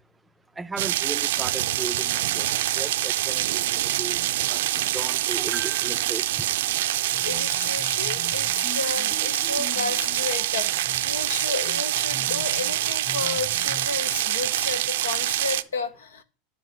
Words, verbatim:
I haven't really started using it yet, just experimenting, maybe uh, drawn to il- illustration. It's uh, it's so that's great. Uh, you should you should do anything for children's books at a concert. Uh,